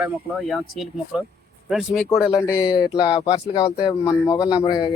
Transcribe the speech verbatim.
మొక్కలు సిల్క్ మొక్కలు ఫ్రెండ్స్ మీకు కూడా ఇలాంటి ఇట్లా పార్సల్ కావాలంటే మన మొబైల్ నెంబర్